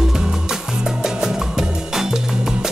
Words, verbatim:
(no speech)